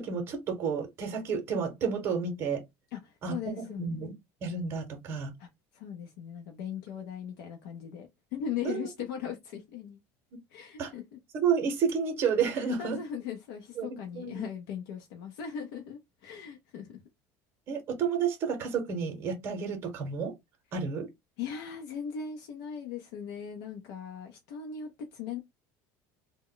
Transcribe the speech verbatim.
時もちょっとこう手先手も手元を見て、あ、そあ、うです。やるんだとか。あ、そうですね。なんか勉強代みたいな感じでネイルしてもらうついでに。あ、すごい一石二鳥で、ああ、の、そうです。そう、密かに、はい、勉強してます。え、お友達とか家族にやってあげるとかもある？いやー、全然しないですね。なんか、人によって冷